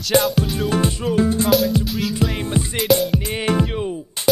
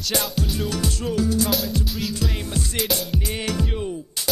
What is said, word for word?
Watch out for new truth coming to reclaim a city near you.